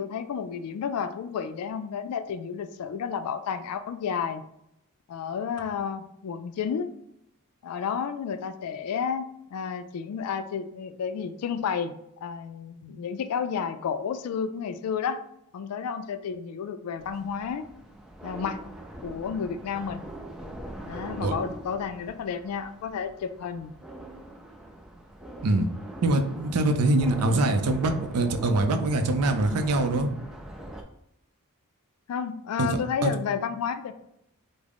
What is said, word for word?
Mình thấy có một địa điểm rất là thú vị để ông đến để tìm hiểu lịch sử, đó là bảo tàng áo dài ở uh, quận chín. Ở đó người ta sẽ uh, triển uh, để gì trưng bày uh, những chiếc áo dài cổ xưa của ngày xưa đó. Ông tới đó ông sẽ tìm hiểu được về văn hóa uh, mặc của người Việt Nam mình. À, và bảo, bảo tàng này rất là đẹp nha, có thể chụp hình. Ừ. Nhưng mà theo tôi thấy hình như là áo dài ở trong Bắc, ở ngoài Bắc với cả trong Nam là khác nhau đúng không? Không, à, tôi thấy là về văn hóa